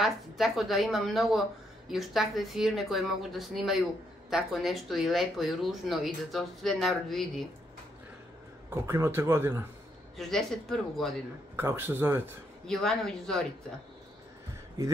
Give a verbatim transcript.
Tako da imam mnogo još takve firme koje mogu da snimaju tako nešto i lepo i ružno i da to sve narod vidi. Koliko imate godina? šezdeset prvu godinu. Kako se zovete? Jovanović Zorica.